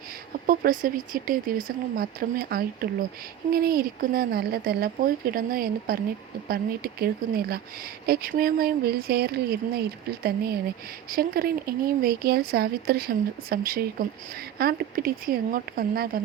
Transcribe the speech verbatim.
അപ്പോൾ പ്രസവിച്ചിട്ട് ദിവസങ്ങൾ മാത്രമേ ആയിട്ടുള്ളൂ. ഇങ്ങനെ ഇരിക്കുന്നത് നല്ലതല്ല, പോയി കിടന്നോ എന്ന് പറഞ്ഞി പറഞ്ഞിട്ട് കേൾക്കുന്നില്ല. ലക്ഷ്മിയമ്മയും വീൽ ചെയറിൽ ഇരുന്ന ഇരിപ്പിൽ തന്നെയാണ്. ശങ്കരൻ ഇനിയും വൈകിയാൽ സാവിത്രി സംശയിക്കും. ആട്ടിപ്പിടിച്ച് എങ്ങോട്ട് വന്നാൽ